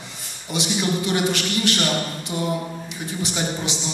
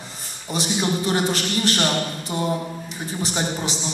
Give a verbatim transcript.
А оскільки аудиторія трошки інша, то хотів би сказати просто